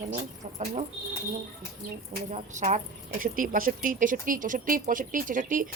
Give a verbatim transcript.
এখানে ছাপ্পান্ন, এখানে সাত, একষট্টি, বাষট্টি, তেষট্টি, চৌষট্টি, পঁয়ষট্টি, ছেষট্টি,